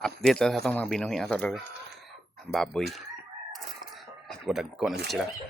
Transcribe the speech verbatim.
update sa itong mga binuhi na ito, baboy. Dagko, dagko na sila.